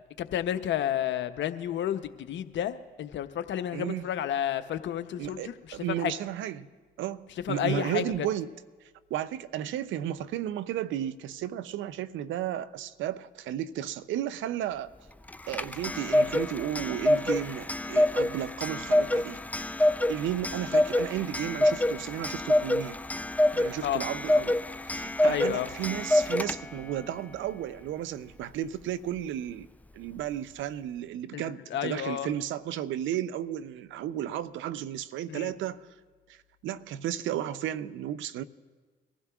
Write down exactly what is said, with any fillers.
كابتن امريكا براند نيو وورلد الجديد ده انت لو اتفرجت عليه من غير ما تتفرج على فالكون وينتر سولجر مش تفهم حاجه مش تفهم حاجه اه مش تفهم اي حاجه. وعلى فكره انا شايف ان هم فاكرين ان هم كده بيكسبوا نفسهم. انا شايف ان ده اسباب هتخليك تخسر. ايه اللي خلى انفينيتي انفينيتي او اند جيم بالارقام الخارقه دي؟ مين انا فاكر انا اند جيم انا شفته في السينما شفته بالمليون شفته العرض الاول. ايوه في ناس في ناس كانت موجوده ده عرض اول يعني هو مثلا هتلاقي المفروض تلاقي كل بقى الفان اللي بجد داخل الفيلم الساعه اتناشر بالليل اول اول عرض حجزه من اسبوعين ثلاثه. لا كان في ناس كتير قوي حرفيا نوبس